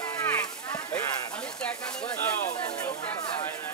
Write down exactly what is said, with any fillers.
อันนี้แจกกันเลย